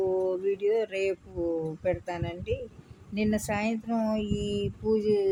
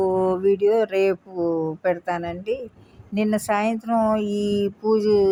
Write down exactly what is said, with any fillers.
Video రేపు పెడతానండి. నిన్న సాయంత్రం ఈ పూజ